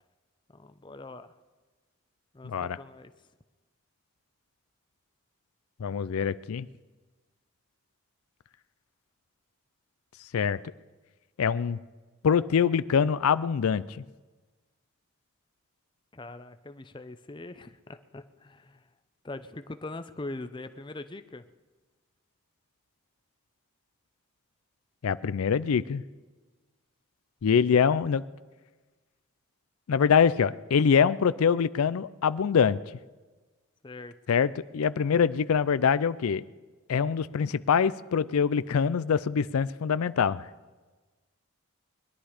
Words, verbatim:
Então, bora lá. Vamos bora. Lá pra nós. Vamos ver aqui. Certo. É um proteoglicano abundante. Caraca, bicho, aí você tá dificultando as coisas. Daí a primeira dica? É a primeira dica. E ele é um... Na verdade, aqui, ó, ele é um proteoglicano abundante. Certo. Certo? E a primeira dica, na verdade, é o quê? É um dos principais proteoglicanos da substância fundamental.